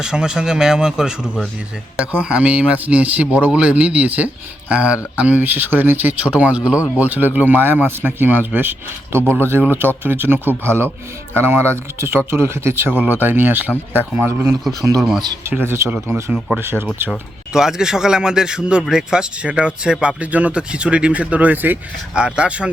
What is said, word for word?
সঙ্গে সঙ্গে ম্যামা করে শুরু করে দিয়েছে। দেখো আমি এই মাছ নিয়েছি, বড়গুলো এমনি দিয়েছে, আর আমি বিশেষ করে নিয়েছি ছোটো মাছগুলো। বলছিল এগুলো মায়া মাছ না কি মাছ বেশ, তো বললো যে এগুলো চচ্চড়ির জন্য খুব ভালো, আর আমার আজকে একটু চচ্চড়ি খেতে ইচ্ছা করলো তাই নিয়ে আসলাম। দেখো মাছগুলো কিন্তু খুব সুন্দর মাছ। ঠিক আছে চলো তোমাদের সঙ্গে পরে শেয়ার করছি। তো আজকে সকালে আমাদের সুন্দর ব্রেকফাস্ট, সেটা হচ্ছে পাপড়ির জন্য তো খিচুড়ি ডিম সেদ্ধ রয়েছেই, আর তার সঙ্গে